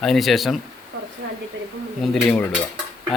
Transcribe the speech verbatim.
അതിനുശേഷം മുന്തിരിയും കൂടെ ഇടുക.